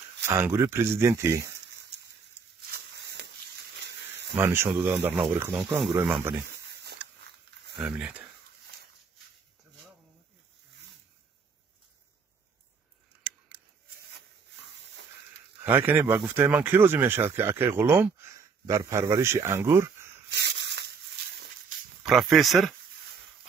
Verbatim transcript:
انگور پرزیدنتی من نشون دادم در نوار خودم که انگورای من ببین ببینید خاکنی با گفته من کی روزی میشد که اکای غلام در پرورش انگور پروفسور